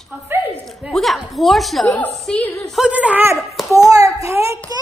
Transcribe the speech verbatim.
We got Portia. Who does it have? Four pancakes?